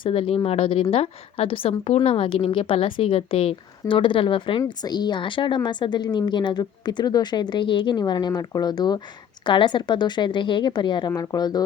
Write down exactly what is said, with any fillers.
ದಲ್ಲಿ ಮಾಡೋದ್ರಿಂದ ಅದು ಸಂಪೂರ್ಣವಾಗಿ ನಿಮಗೆ ಫಲ ಸಿಗುತ್ತೆ. ನೋಡಿದ್ರಲ್ವ ಫ್ರೆಂಡ್ಸ್, ಈ ಆಷಾಢ ಮಾಸದಲ್ಲಿ ನಿಮ್ಗೇನಾದರೂ ಪಿತೃದೋಷ ಇದ್ದರೆ ಹೇಗೆ ನಿವಾರಣೆ ಮಾಡ್ಕೊಳ್ಳೋದು, ಕಾಳಸರ್ಪ ದೋಷ ಇದ್ದರೆ ಹೇಗೆ ಪರಿಹಾರ ಮಾಡ್ಕೊಳ್ಳೋದು,